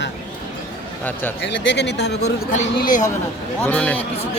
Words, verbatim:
আচ্ছা, এগুলো দেখে নিতে হবে, গরু খালি নিলেই হবে না, অনেক কিছু